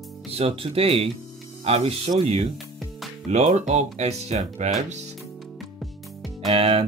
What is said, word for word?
So today I will show you role of S G R verbs and